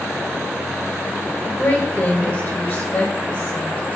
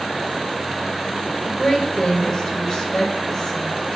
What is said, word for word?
The great thing is to respect the saint.